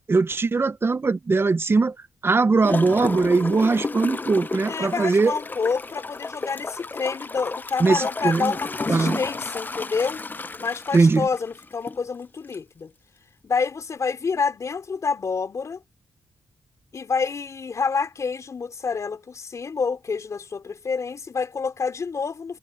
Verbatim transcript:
eu tiro a tampa dela de cima, abro a abóbora e vou raspando um pouco, né? É, para fazer raspar um pouco para poder jogar nesse creme do, do camarão, para dar uma consistência, ah. entendeu? Mais pastosa, Entendi. Não ficar uma coisa muito líquida. Daí você vai virar dentro da abóbora e vai ralar queijo mozzarella por cima, ou queijo da sua preferência, e vai colocar de novo no